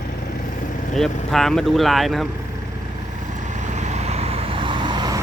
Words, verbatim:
เดี๋ยวจะพามาดูลายนะครับ